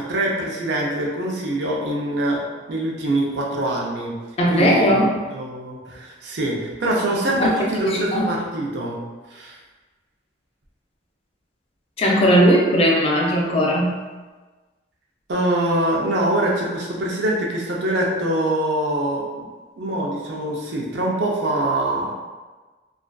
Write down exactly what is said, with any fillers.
tre presidenti del Consiglio in, negli ultimi quattro anni. È vero? Sì, però sono sempre tutti dello stesso partito. C'è ancora lui oppure un altro ancora? Uh, no, ora c'è questo presidente che è stato eletto, mo, diciamo sì, tra un po' fa,